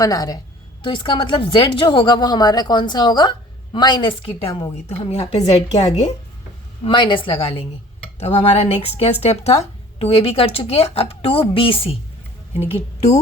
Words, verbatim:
One आ रहा है, तो इसका मतलब z जो होगा वो हमारा कौन सा होगा, माइनस की टर्म होगी। तो हम यहाँ पे z के आगे माइनस लगा लेंगे। तो अब हमारा नेक्स्ट क्या स्टेप था, टू ए बी कर चुके हैं, अब टू बी सी, यानी कि टू